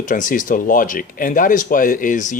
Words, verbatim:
transistor logic. And that is what is